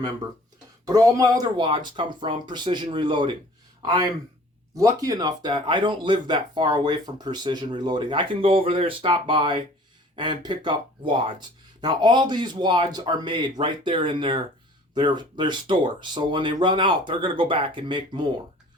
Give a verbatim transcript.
member. But all my other wads come from Precision Reloading. I'm lucky enough that I don't live that far away from Precision Reloading. I can go over there, stop by, and pick up wads. Now, all these wads are made right there in their, their, their store. So when they run out, they're going to go back and make more.